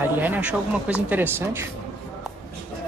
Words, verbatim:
A Ariane achou alguma coisa interessante.